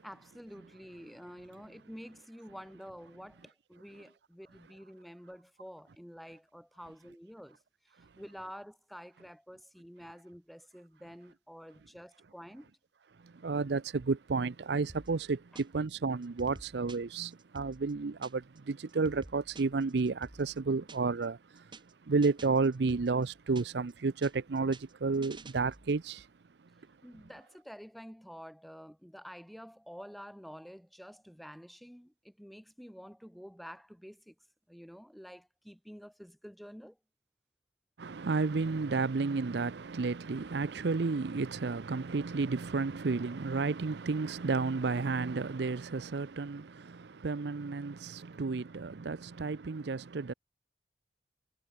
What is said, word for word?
Absolutely. Uh, you know, it makes you wonder what we will be remembered for in like a thousand years. Will our skyscrapers seem as impressive then or just quaint? Uh, that's a good point. I suppose it depends on what survives. Uh, will our digital records even be accessible, or uh, will it all be lost to some future technological dark age? That's a terrifying thought. Uh, the idea of all our knowledge just vanishing, it makes me want to go back to basics, you know, like keeping a physical journal. I've been dabbling in that lately. Actually, it's a completely different feeling. Writing things down by hand, uh, there's a certain permanence to it. Uh, that's typing just does.